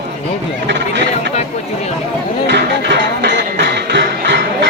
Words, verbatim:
हो गया।